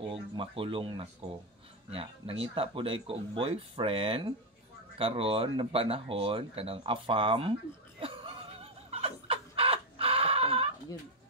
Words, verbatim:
og makulong nako. Nya, nangita po dahil ko og boyfriend karon ng panahon kanang afam.